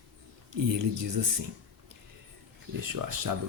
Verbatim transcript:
E ele diz assim, deixa eu achar do